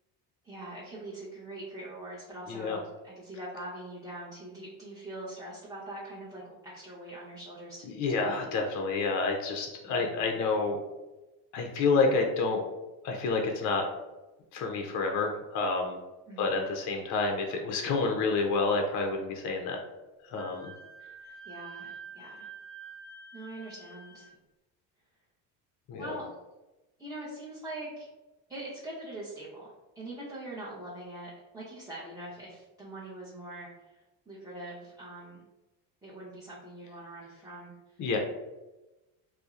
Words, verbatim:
Yeah, it could lead to great, great rewards, but also, Yeah. I could see that bogging you down too. Do do you feel stressed about that kind of, like, extra weight on your shoulders to to Yeah, definitely, yeah, I just I I know I feel like I don't I feel like it's not for me forever, um, but Mhm. at the same time, if it was going really well, I probably wouldn't be saying that. Um Yeah, yeah. No, I understand. Yeah. Well, you know, it seems like it it's good that it is stable, and even though you're not loving it, like you said, you know, if if the money was more lucrative, um, it wouldn't be something you'd wanna run from. Yeah.